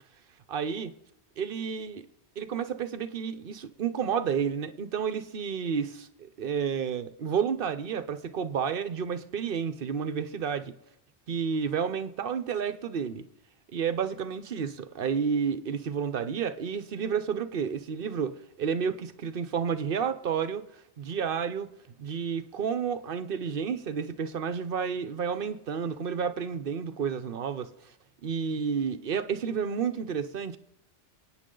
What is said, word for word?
Aí ele, ele começa a perceber que isso incomoda ele, né? Então ele se é, voluntaria para ser cobaia de uma experiência, de uma universidade, que vai aumentar o intelecto dele. E é basicamente isso. Aí ele se voluntaria e esse livro é sobre o quê? Esse livro ele é meio que escrito em forma de relatório diário de como a inteligência desse personagem vai, vai aumentando, como ele vai aprendendo coisas novas. E é- esse livro é muito interessante